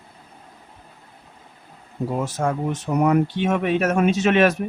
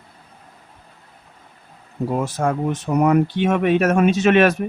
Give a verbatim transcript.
গসাগু সমান কি হবে, এটা দেখো নিচে চলে আসবে,